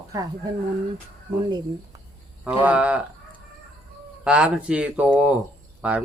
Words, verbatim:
ค่ะเพิ่นหมุนหมุนเล่นเพราะว่าปลามันสี่ตัว